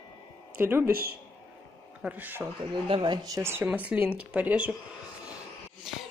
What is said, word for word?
Ты любишь? Хорошо, тогда давай. Сейчас еще маслинки порежу.